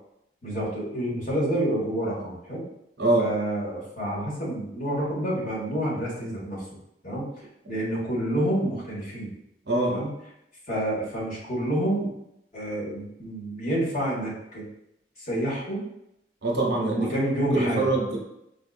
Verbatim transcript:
بالضبط، المثلث ده بيبقى جواه رقم حلو. ف... اه. فعلى حسب نوع الرقم ده بيبقى نوع البلاستيك ذات نفسه. تمام. لان كلهم مختلفين. اه. تمام. ف... فمش كلهم آه، بينفع انك تسيحهم اه طبعا، لان في وتعمل بيهم ممكن حاجه. يخرج